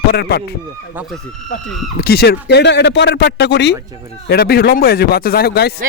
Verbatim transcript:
পরের পার্ট কিসের এটা এটা পরের পার্টটা করি, এটা বেশি লম্বা হয়ে যাবে। আচ্ছা যাই হোক গাইস,